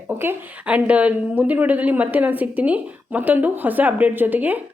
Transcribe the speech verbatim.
Okay. And ಮುಂದಿನ ವಿಡಿಯೋದಲ್ಲಿ ಮತ್ತೆ ನಾನು ಸಿಗ್ತೀನಿ ಮತ್ತೊಂದು ಹೊಸ ಅಪ್ಡೇಟ್ ಜೊತೆಗೆ.